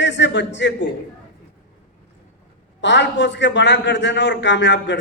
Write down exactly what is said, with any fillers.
से बच्चे को पाल पोस के बड़ा कर देना और कामयाब कर